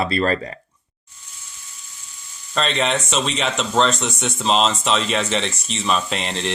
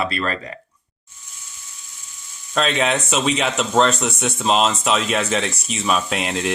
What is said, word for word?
I'll be right back. Alright guys, so we got the brushless system all installed. You guys got to excuse my fan. It is